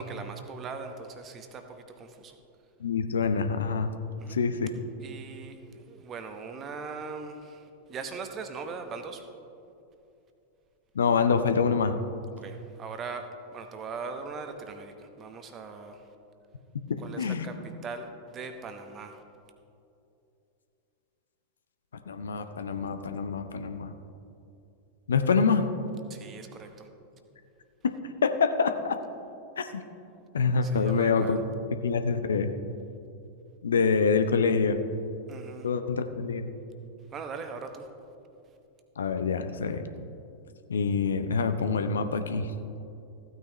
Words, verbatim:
que la más poblada, entonces sí está un poquito confuso. Y suena, ajá. Sí, sí. Y bueno, una... Ya son las tres, ¿no? ¿Verdad? ¿Van dos? No, van dos, falta uno más. Ok, ahora, bueno, te voy a dar una de Latinoamérica. Vamos a... ¿Cuál es la capital de Panamá? Panamá, Panamá, Panamá, Panamá. ¿No es Panamá? Sí, es correcto. Sí, yo me veo de clases de, de, del colegio. Uh-huh. Todo bueno, dale, ahora tú. A ver, ya, sé. Y déjame pongo el mapa aquí.